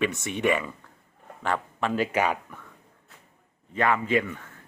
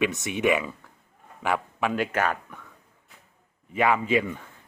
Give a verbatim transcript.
เป็นสีแดงนะครับบรรยากาศยามเย็น